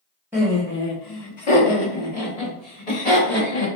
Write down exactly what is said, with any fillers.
(no speech)